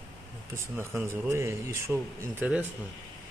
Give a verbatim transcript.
Написано Ханзаруя. И что интересно,